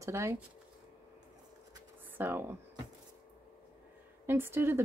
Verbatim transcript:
today. So instead of the